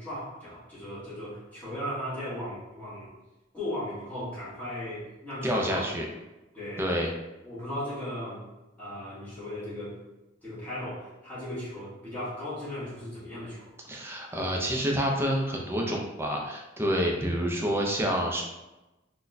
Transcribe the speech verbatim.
drop 这样，就说就说球要让它在往往过网了以后赶快让掉下去。对对，我不知道这个呃你所谓的这个这个 paddle，它这个球比较高质量球是怎么样的球？呃，其实它分很多种吧，对，比如说像是